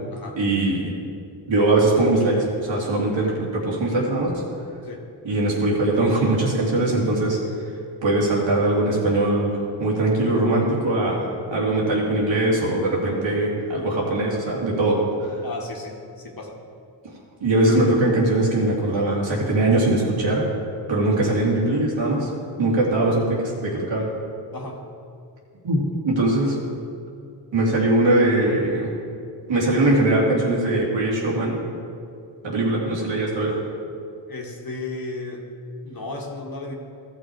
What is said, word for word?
Ajá. Y yo a veces pongo mis likes, o sea, solamente reproduzco mis likes nada más. Sí. Y en Spotify yo tengo muchas canciones, entonces puedes saltar de algo en español muy tranquilo y romántico a algo metálico en inglés o de repente algo japonés, o sea, de todo. Ah, sí, sí, sí pasa. Y a veces me tocan canciones que ni me acordaba, o sea, que tenía años sin escuchar, pero nunca salían en mi playlist, nada más. Nunca estaba eso de que, de que tocaban. Ajá. Entonces, me salió una de... Me salieron en general canciones de Greatest Showman, la película, no sé si la hayas visto. Este... No, eso no, no la vi.